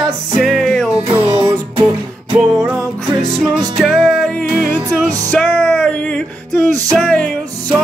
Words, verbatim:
I sailboats born on Christmas Day to say, to say